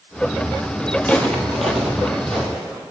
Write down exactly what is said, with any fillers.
(no speech)